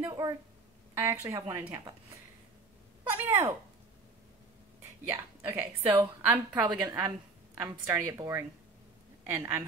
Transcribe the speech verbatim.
No, or I actually have one in Tampa. Let me know. Yeah, okay, so I'm probably gonna, I'm, I'm starting to get boring, and I'm